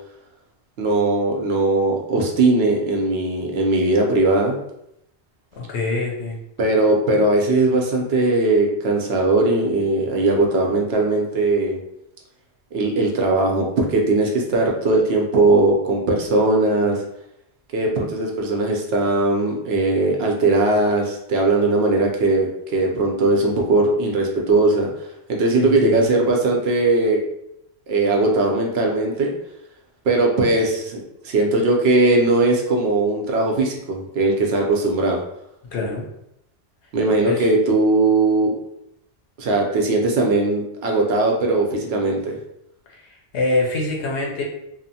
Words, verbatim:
no, no obstine en mi, en mi vida privada. Ok, ok. Pero, pero a veces es bastante cansador y, eh, y agotador mentalmente el, el trabajo, porque tienes que estar todo el tiempo con personas, que de pronto esas personas están eh, alteradas, te hablan de una manera que, que de pronto es un poco irrespetuosa. Entonces siento que llega a ser bastante eh, agotador mentalmente, pero pues siento yo que no es como un trabajo físico, que el que está acostumbrado. Claro. Me imagino Es, que tú, o sea, te sientes también agotado, pero físicamente. eh, físicamente.